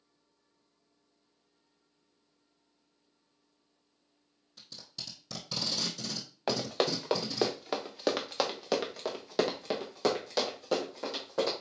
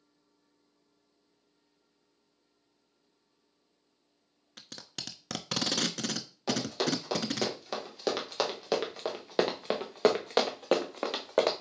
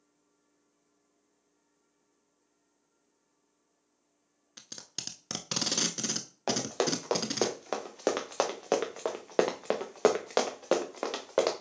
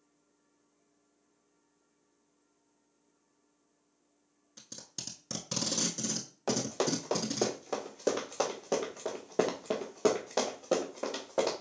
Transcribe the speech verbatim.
(no speech)